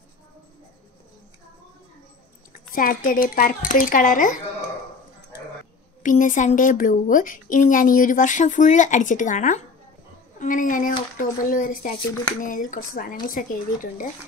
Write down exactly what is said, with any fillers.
Saturday purple colour, പിന്നെ Sunday blue. ഇനി ഞാൻ ഈ ഒരു വർഷം ഫുള്ള് അടിച്ചിട്ട് കാണാം. അങ്ങനെ ഞാൻ ഒക്ടോബറിൽ വരെ സ്റ്റാർട്ട് ചെയ്തു. പിന്നെ ഇതിൽ കുറച്ച് സാധനങ്ങൾസൊക്കെ എഴുതിയിട്ടുണ്ട്.